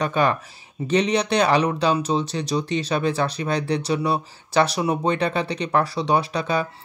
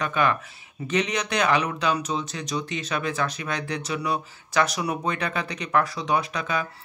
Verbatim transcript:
টাকা। গেলিয়াতে আলুর দাম চলছে জ্যোতি হিসাবে চাষি ভাইদের জন্য চারশো নব্বই টাকা থেকে পাঁচশো দশ টাকা,